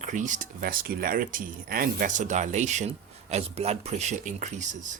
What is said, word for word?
increased vascularity and vasodilation as blood pressure increases.